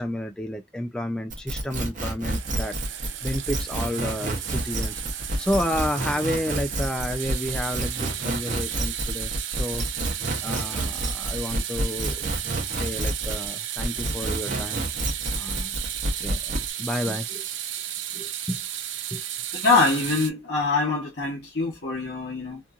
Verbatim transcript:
community, like employment system employment that benefits all uh, citizens. So uh, have a like uh, we we have like this conversation today. So uh, I want to say like uh, thank you for your time. Uh, okay, bye bye. So yeah, even uh, I want to thank you for your, you know,